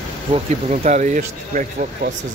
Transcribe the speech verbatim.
Vou aqui perguntar a este como é que posso fazer.